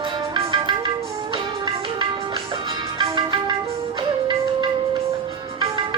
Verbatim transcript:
(no speech)